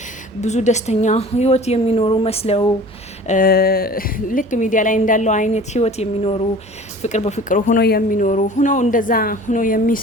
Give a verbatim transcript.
ብዙ ደስተኛ ህይወት የሚኖሩ መስለው ልክ ሚዲያ ላይ እንዳለው አይነት ህይወት የሚኖሩ ፍቅር በፍቅር ሆኖ የሚኖሩ ሆኖ እንደዛ ሆኖ የሚ